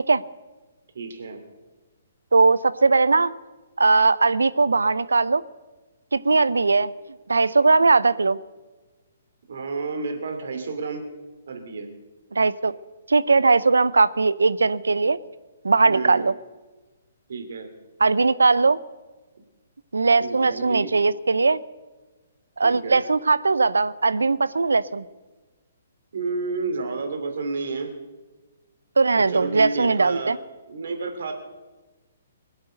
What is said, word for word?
ठीक है। ठीक है। तो सबसे पहले ना अ, अरबी को बाहर निकाल लो। कितनी अरबी है? ढाई सौ ग्राम या आधा किलो? हाँ, मेरे पास ढाई सौ ग्राम अरबी है। ढाई सौ? ठीक है, ढाई सौ ग्राम काफी है एक जन के लिए। बाहर निकाल लो। हम्म। ठीक है। अरबी निकाल लो। लहसुन लहसुन नहीं निकाली। चाहिए इसके लिए। अ, ठीक है। लहसुन खाते हो ज्यादा? अरबी में पसंद है लहसुन? हम्म, ज्यादा तो पसंद नहीं है। तो पर रहने दो, चलो ठीक लहसुन है, नहीं खा। डालते। नहीं, पर खा।